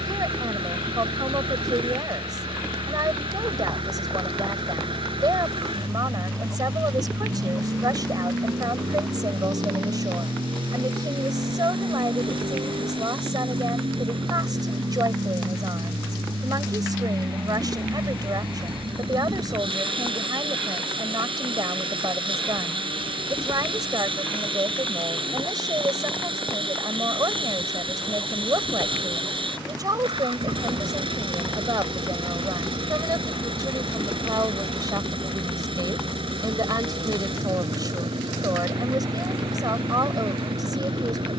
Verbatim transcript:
parrot animal called Homo peculiaris, and I have no doubt this is one of that family. Thereupon the monarch and several of his courtiers rushed out and found Prince Zingle swimming ashore, and the king was so delighted at seeing his lost son again that he clasped him joyfully in his arms. The monkey screamed and rushed in every direction, but the other soldier came behind the prince and knocked him down with the butt of his gun. Its rind is darker than the growth of mold, and this shade is sometimes painted on more ordinary cheddars to make them look like cream, which always brings a ten percent premium above the general run. Coming up and returning from the plow was the shaft of a wooden spade and the antiquated saw of the shoe. He roared and was feeling himself all over to see if he was put